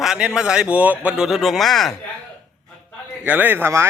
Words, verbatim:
พระเน้นมาใส่บัวบรรดุทุดวงมาก็เลยถวาย